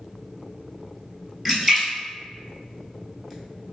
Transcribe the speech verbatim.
(no speech)